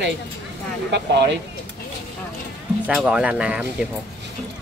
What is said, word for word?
Đây, bắp bò đi. Sao gọi là nạm chị Phụng?